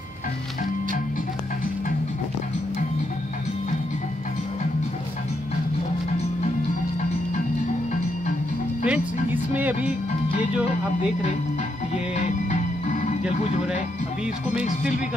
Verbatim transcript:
friends, इसमें अभी ये जो आप देख रहे हैं ये जलबुझ हो रहा है, अभी इसको मैं स्टिल भी